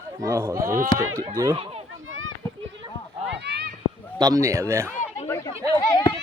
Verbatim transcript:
Ngon rồi, chịu chịu. Tâm nhẹ về.